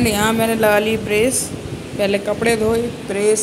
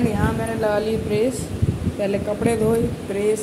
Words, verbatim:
यहाँ मैंने लगा ली प्रेस, पहले कपड़े धोए, प्रेस